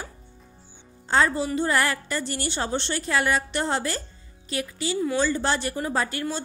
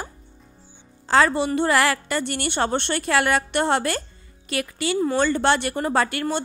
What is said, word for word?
আর বন্ধুরা একটা জিনিস অবশ্যই খেয়াল রাখতে হবে, কেকটির মোল্ড বা যে কোনো বাটির মধ্যে